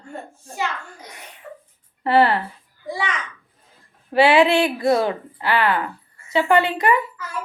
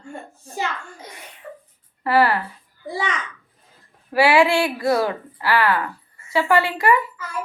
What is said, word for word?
very good చెప్పాలి ఇంకా